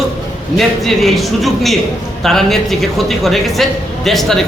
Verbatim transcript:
নেত্রীর এই সুযোগ নিয়ে তারা নেত্রীকে ক্ষতি করে গেছে, দেশটারে